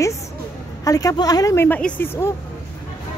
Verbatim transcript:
Halikapon, ay lang may mais sis oh.